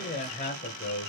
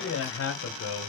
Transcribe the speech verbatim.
Yeah, half of those.